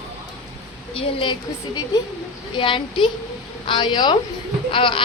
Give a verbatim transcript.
ये ले खुशी दीदी, ये आंटी, आओ